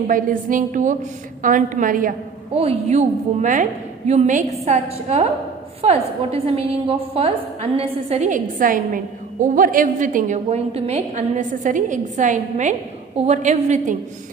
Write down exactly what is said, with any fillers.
by listening to Aunt Maria. Oh, you woman, you make such a fuss. What is the meaning of fuss? Unnecessary excitement. Over everything. You're going to make unnecessary excitement over everything.